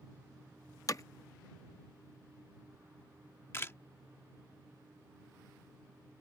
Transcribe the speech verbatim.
(no speech)